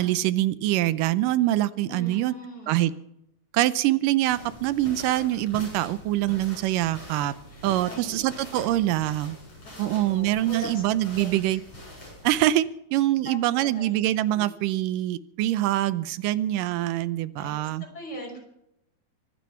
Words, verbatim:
listening ear, gano'n. Malaking ano 'yun, Mm. kahit kahit simpleng yakap nga minsan yung ibang tao kulang lang sa yakap. Oo, ta's sa totoo lang, oo, meron ngang iba nagbibigay yung iba nga nagbibigay ng mga free free hugs, ganiyan, 'di Oh, ba? gusto ko 'yun.